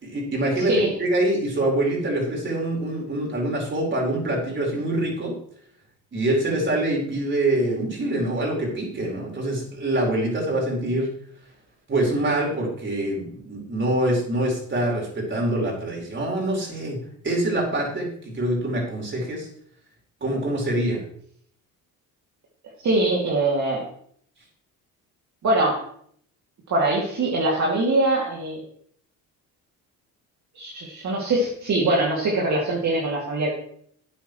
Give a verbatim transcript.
I- Imagínate que Sí, llega ahí y su abuelita le ofrece un, un- un- alguna sopa, algún platillo así muy rico, y él se le sale y pide un chile, ¿no? O algo que pique, ¿no? Entonces la abuelita se va a sentir pues mal porque no, es, no está respetando la tradición, no sé. Esa es la parte que creo que tú me aconsejes, ¿cómo, cómo sería? sí. Eh, bueno, por ahí sí, en la familia, eh, yo, yo no sé si, bueno, no sé qué relación tiene con la familia